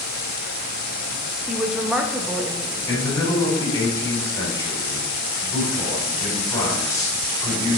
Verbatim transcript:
He was remarkable in the... In the middle of the eighteenth century, Buffon in France produced